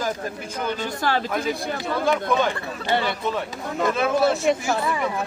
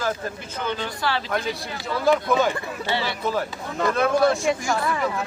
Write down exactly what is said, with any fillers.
Zaten birçoğunu hallettirici. Onlar kolay. Onlar kolay. Önemli olan şu büyük sıkıntı.